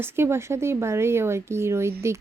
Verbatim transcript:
আজকে বাসাতেই বাড়াইও আর কি রোদ দিক